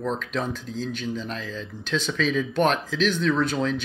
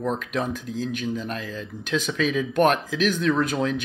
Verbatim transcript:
work done to the engine than I had anticipated, but it is the original engine.